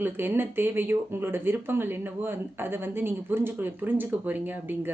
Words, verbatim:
உங்களுக்கு என்ன தேவையோ, உங்களோட விருப்பங்கள் என்னவோ அதை வந்து நீங்கள் புரிஞ்சுக்க புரிஞ்சுக்க போகிறீங்க அப்படிங்கிற